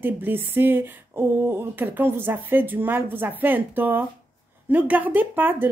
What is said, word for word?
été blessé ou quelqu'un vous a fait du mal, vous a fait un tort, ne gardez pas de